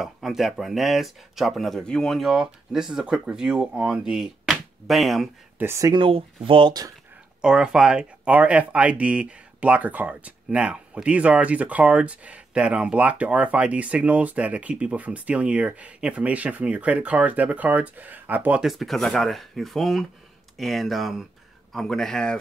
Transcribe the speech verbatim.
I'm Dapper Inez, drop another review on y'all. And this is a quick review on the BAM, the Signal Vault R F I D blocker cards. Now, what these are, these are cards that um, block the R F I D signals that keep people from stealing your information from your credit cards, debit cards. I bought this because I got a new phone, and um, I'm going to have